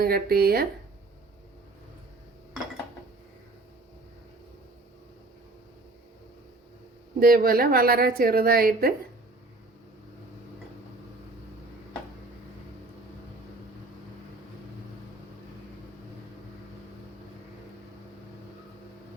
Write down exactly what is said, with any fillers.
Cut ചെയ്യുക. ഇതേപോലെ വളരെ ചെറുതായിട്ട്